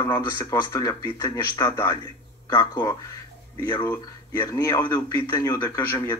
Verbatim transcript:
onda se postavlja pitanje šta dalje, kako, jer, jer nije ovde u pitanju, da kažem,